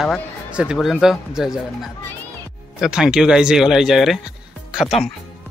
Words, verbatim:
से पर्यंत जय जगन्नाथ। तो थैंक यू गाइज, ये गला जगह खत्म।